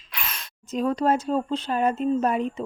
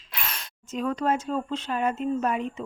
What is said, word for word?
যেহেতু আজকে অপু সারাদিন বাড়ি, তো